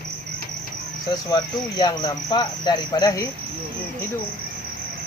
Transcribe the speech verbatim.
sesuatu yang nampak daripada hidung.